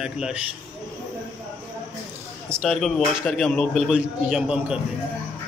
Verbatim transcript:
Backlash. इस tyre को भी वॉश करके हम लोग बिल्कुल जंप हम कर देंगे।